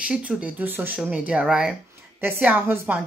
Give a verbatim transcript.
she too they do social media, right? They say her husband